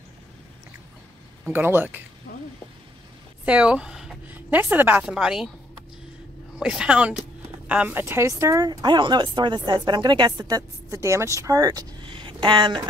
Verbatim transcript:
I'm gonna look. So next to the Bath and Body, we found um, a toaster. I don't know what store this is, but I'm gonna guess that that's the damaged part. And